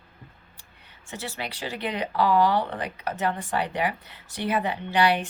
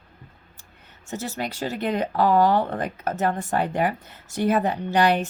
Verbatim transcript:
So just make sure to get it all like down the side there. So you have that nice